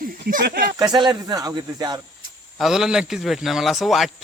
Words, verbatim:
कशाला भेटणार नाव घेतो चार तुला नक्कीच भेटणार मला असं वाटतं.